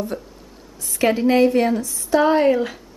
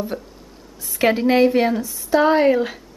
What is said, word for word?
Scandinavian style